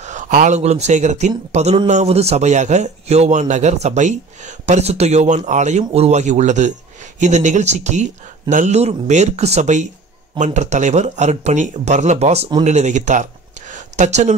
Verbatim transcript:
ஆலங்குளம் சேகரத்தின் பதினொன்றாவது சபையாக யோவான் நகர் சபை பரிசுத்த யோவான் ஆலயம் உருவாகியுள்ளது. இந்த நிகழ்ச்சிக்கு நல்லூர் மேற்கு சபை மன்ற தலைவர் அருட்பணி பர்னபாஸ் முன்னிலை வகித்தார். தச்சனன்